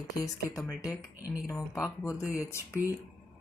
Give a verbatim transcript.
KSK Tamil tech. இன்றைக்கி நம்ம பார்க்க போகிறது ஹெச்பி